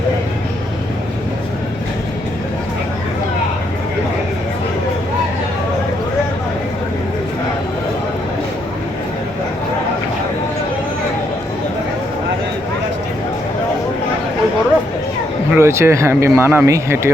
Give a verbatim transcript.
রয়েছে বিমান। আমি এটি